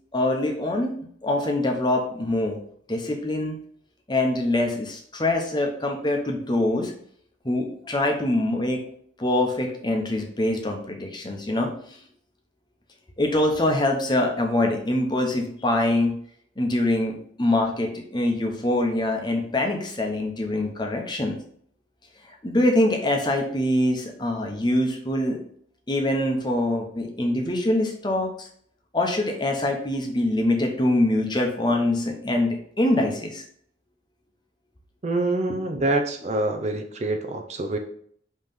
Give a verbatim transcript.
Early on often develop more discipline and less stress uh, compared to those who try to make perfect entries based on predictions, you know. It also helps uh, avoid impulsive buying during market uh, euphoria and panic selling during corrections. Do you think S I Ps are useful even for the individual stocks, or should S I Ps be limited to mutual funds and indices? Hmm, that's a very great observation.